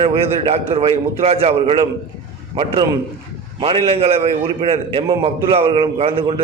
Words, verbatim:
உயர்திரு டாக்டர் வை முத்துராஜா அவர்களும் மற்றும் மாநிலங்களவை உறுப்பினர் எம் எம் அப்துல்லா அவர்களும் கலந்து கொண்டு